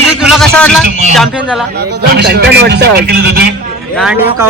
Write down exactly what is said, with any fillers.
तुला कसा वाटला चॅम्पियन झाला? वाटतं गांडी